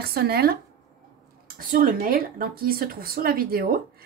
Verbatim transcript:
personnel sur le mail, donc il se trouve sous la vidéo.